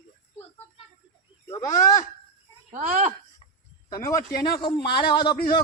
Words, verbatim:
બાબા હા તમે વો ટેના કો મારે વાત આપણી